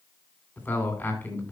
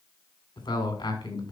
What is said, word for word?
The fellow acting the